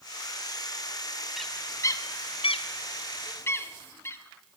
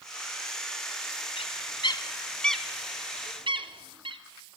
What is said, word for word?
(no speech)